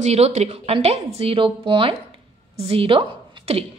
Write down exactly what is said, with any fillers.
Zero three అంటే zero point zero three.